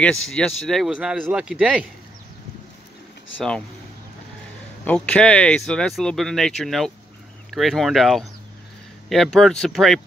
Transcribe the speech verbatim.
I guess yesterday was not his lucky day. So, okay, so that's a little bit of nature note. Great horned owl. Yeah, birds of prey